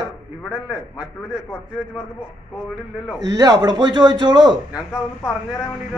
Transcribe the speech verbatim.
ഇല്ല, അവിടെ പോയി ചോദിച്ചോളൂ. ഞങ്ങൾക്ക് അതൊന്ന് പറഞ്ഞു തരാൻ വേണ്ടി.